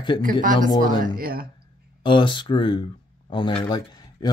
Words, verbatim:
I couldn't Could get no more spot, than yeah. a screw on there. Like,